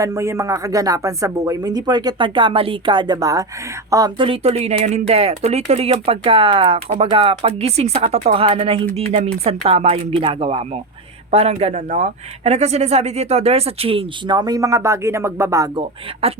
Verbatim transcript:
mo yung mga kaganapan sa buhay mo. Hindi porket nagkamali ka, diba? Um, tuloy-tuloy na yun. Hindi. Tuloy-tuloy yung pagka, kumbaga, paggising sa katotohanan na hindi na minsan tama yung ginagawa mo. Parang ganun, no? Ano kasi sinasabi dito, there's a change, no? May mga bagay na magbabago. At